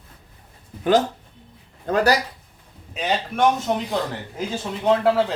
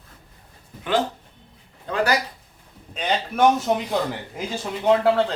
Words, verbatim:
হলো? এবার দেখ এক নং সমীকরণের এই যে সমীকরণটা আমরা